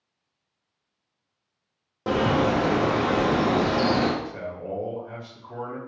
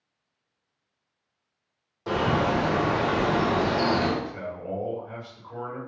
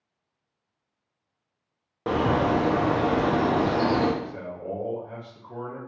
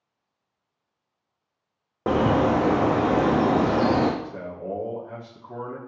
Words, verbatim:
Is that all? Asks the coroner.